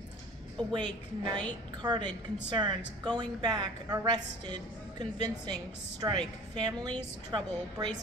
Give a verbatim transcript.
Awake, night, carded, concerns, going back, arrested, convincing, strike, families, trouble, brazen.